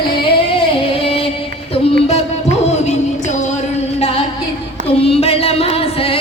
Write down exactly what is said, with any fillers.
തുമ്പപ്പൂവിൻ ചോറുണ്ടാക്കി കുമ്പളമാസ